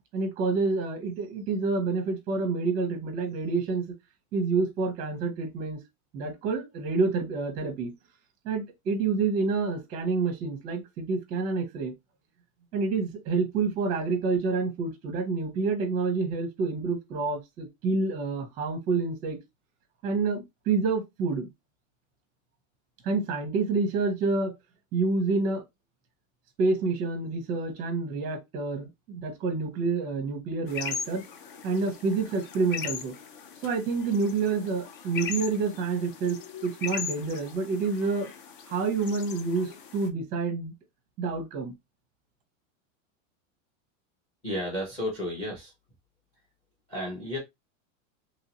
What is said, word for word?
and it causes uh, it, it is a benefits for a medical treatment like radiations is used for cancer treatments that called radiotherapy uh, therapy. And it uses in a scanning machines like ct scan and x-ray, and it is helpful for agriculture and foods too. That nuclear technology helps to improve crops, kill uh, harmful insects, and uh, preserve food. And scientists research uh, use in uh, space mission research and reactor, that's called nuclear uh, nuclear reactors, and a physics experiment also. So I think the nuclear is a, nuclear is a science itself. It's not dangerous, but it is uh, how human use to decide the outcome. Yeah, that's so true. Yes, and yet